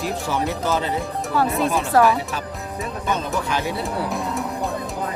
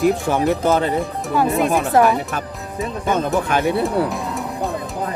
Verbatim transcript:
สิบสองเมตรต่อได้เลยห้องสี่สิบสองครับห้องเราพวกขายเลยเนี่ย